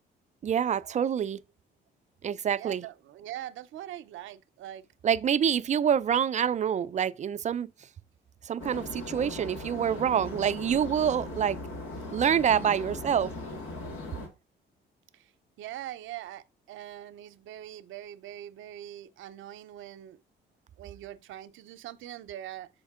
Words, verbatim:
Yeah, totally. Yeah, Exactly. that, yeah, that's what I like. Like, Like maybe if you were wrong, I don't know, like in some some kind of situation, if you were wrong, like you will like learn that by yourself. yeah, yeah, and it's very, very, very, very annoying when when you're trying to do something and there are